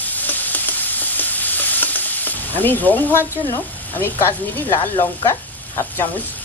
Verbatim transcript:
আমি রং হওয়ার জন্য আমি কাশ্মীরি লাল লঙ্কা হাফ চামচ